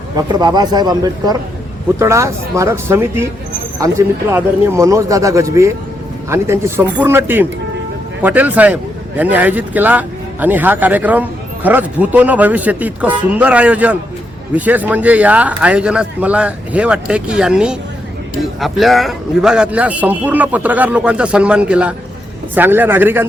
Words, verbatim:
Doctor Babasaheb Ambedkar पुतळा स्मारक समिती, आमचे मित्र आदरणीय मनोज दादा गजबे आणि त्यांची संपूर्ण टीम, पटेल साहेब यांनी आयोजित केला. आणि हा कार्यक्रम खरंच भूतो न भविष्यती इतकं सुंदर आयोजन. विशेष म्हणजे या आयोजनात मला हे वाटते की यांनी आपल्या विभागातल्या संपूर्ण पत्रकार लोकांचा सन्मान केला, चांगल्या नागरिकांचा